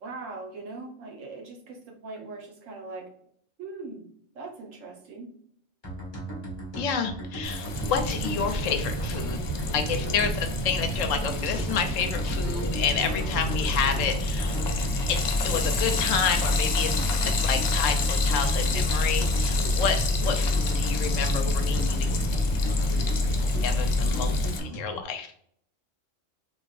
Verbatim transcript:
wow, you know, like it it just gets to the point where it's just kind of like, hmm, that's interesting. Yeah. What's your favorite food? Like, if there's a thing that you're like, "Okay, this is my favorite food, and every time we have it, it it was a good time," or maybe it's it's, like, tied to a childhood memory. What what food do you remember bringing you together the most in your life?